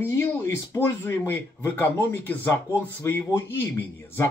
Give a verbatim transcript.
используемый в экономике закон своего имени.